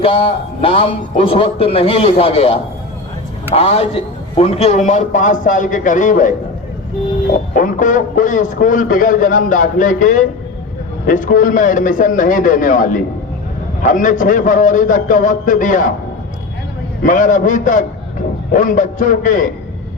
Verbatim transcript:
का नाम उस वक्त नहीं लिखा गया। आज उनकी उम्र पाँच साल के करीब है। उनको कोई स्कूल बिगड़ जन्म दाखिले के स्कूल में एडमिशन नहीं देने वाली। हमने छह फरवरी तक का वक्त दिया, मगर अभी तक उन बच्चों के